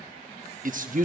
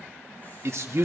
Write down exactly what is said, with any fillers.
It's